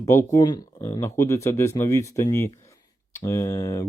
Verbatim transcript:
Балкон знаходиться десь на відстані